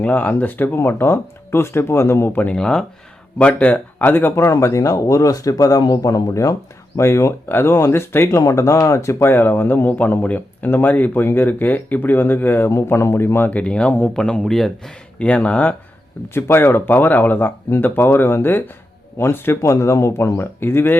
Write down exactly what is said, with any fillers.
அந்த ஸ்டெப்பு மட்டும் two step வந்து மூவ் பண்ணிக்கலாம். பட் அதுக்கப்புறம் நம்ம பார்த்திங்கன்னா ஒரு ஒரு ஸ்டெப்பாக தான் மூவ் பண்ண முடியும். அதுவும் வந்து ஸ்ட்ரைட்டில் மட்டும்தான் சிப்பாயால் வந்து மூவ் பண்ண முடியும். இந்த மாதிரி இப்போ இங்கே இருக்குது, இப்படி வந்து மூவ் பண்ண முடியுமா கேட்டிங்கன்னா மூவ் பண்ண முடியாது. ஏன்னா சிப்பாயோட பவர் அவ்வளோதான். இந்த பவர் வந்து ஒன் ஸ்டெப் வந்து தான் மூவ் பண்ண முடியும். இதுவே